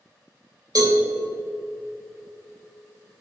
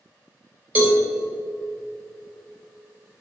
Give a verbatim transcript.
(no speech)